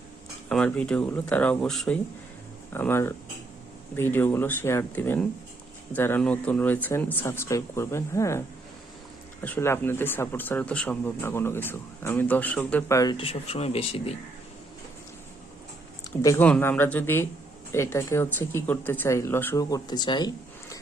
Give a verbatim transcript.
আমার ভিডিওগুলো, তারা অবশ্যই আমার ভিডিওগুলো শেয়ার দিবেন। যারা নতুন রয়েছেন সাবস্ক্রাইব করবেন। হ্যাঁ, আসলে আপনাদের সাপোর্ট ছাড়া তো সম্ভব না কোনো কিছু। আমি দর্শকদের প্রায়োরিটি সবসময় বেশি দিই। দেখুন, আমরা যদি এটাকে হচ্ছে কি করতে চাই, লসাগু করতে চাই,